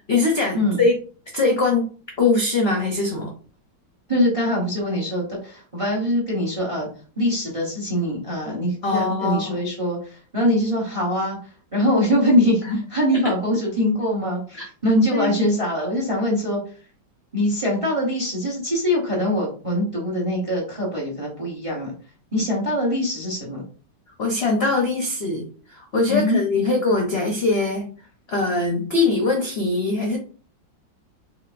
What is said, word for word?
你是讲这嗯，一这一段故事吗？还是什么？就是刚才不是问你说的，我反正就是跟你说，呃，历史的事情你，呃，你跟跟你说一哦，说，然后你就说好啊，然后我就问你汉尼堡公主听过吗？然后你就完全傻了，我就想问说，你想到的历史，就是其实有可能我我们读的那个课本有可能不一样了，你想到的历史是什么？我想到历史，我觉得可能嗯哼。你会跟我讲一些呃地理问题，还是